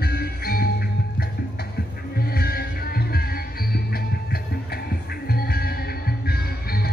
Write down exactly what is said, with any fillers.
(no speech)